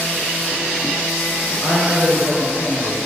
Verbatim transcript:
I